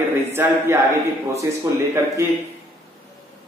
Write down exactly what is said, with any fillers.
result या आगे की प्रोसेस को लेकर के